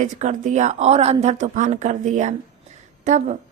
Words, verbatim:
तेज कर दिया और अंधर तूफान कर दिया। तब